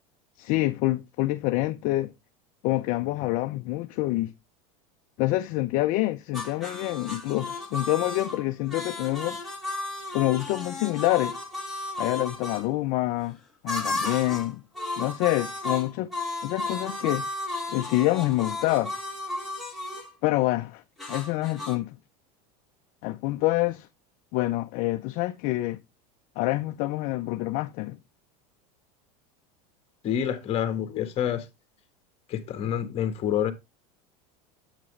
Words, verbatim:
Sí, full, full diferente, como que ambos hablábamos mucho y no sé, se sentía bien, se sentía muy bien, incluso se sentía muy bien porque siento que tenemos como gustos muy similares. A ella le gusta Maluma, a mí también, no sé, como muchas, muchas cosas que coincidíamos y me gustaba. Pero bueno, ese no es el punto. El punto es, bueno, eh, tú sabes que ahora mismo estamos en el Burger Master. Sí, las, las hamburguesas que están en furor.